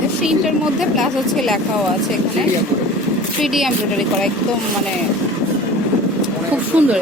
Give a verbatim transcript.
প্রিন্টের মধ্যে প্লাস হচ্ছে লেখাও আছে এখানে থ্রি ডি এমব্রয়ডারি করা, একদম মানে খুব সুন্দর।